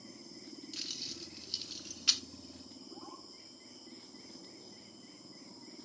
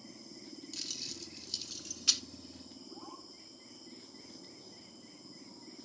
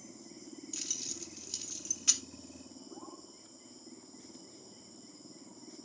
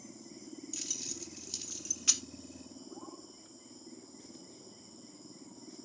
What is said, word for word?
(no speech)